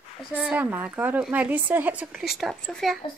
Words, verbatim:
Så, så meget godt ud. Må jeg lige sidde her, så kan du lige stoppe, Sofia?